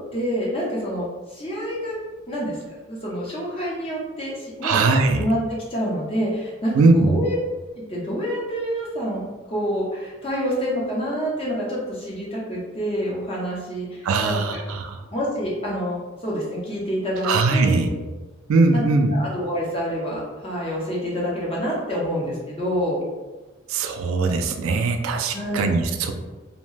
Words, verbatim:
で、なんかその、試合がなんですか、その勝敗によってしルールが決はい。まってきちゃうので、なんかこういううん。時ってどうやって皆さんこう対応してんのかなっていうのがちょっと知りたくて、お話なんか、ああ。もしあの、そうですね、聞いていただいて、はい。うんうなんかアん。ドバイスあれば、はい、教えていただければなって思うんですけど。そうですね、確はい。かにそ